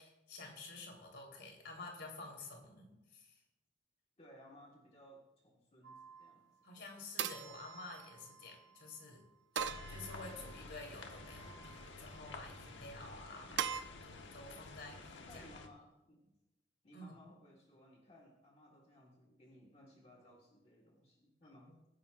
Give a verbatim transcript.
想吃什么都可以，阿嬷比较放松。对，阿妈就比较宠孙子这样子。好像是的，我阿嬷也是这样，就是就是会煮一堆有的没有的，然后买饮料啊，买都放在那你家。妈妈，嗯，你妈妈会不会说，你看阿妈都这样子给你乱七八糟吃这些东西，会吗？